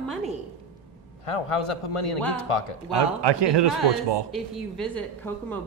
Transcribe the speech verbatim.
money. How? How does that put money in a well, geek's pocket? Well, I, I can't hit a sports ball. If you visit Kokomo